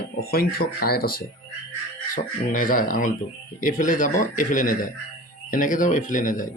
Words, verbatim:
অসংখ্য কাঁইট আছে, চব নেযায় আঙুলিটো, এইফালে যাব এইফালে নেযায়, এনেকৈ যাব এইফালে নেযায়।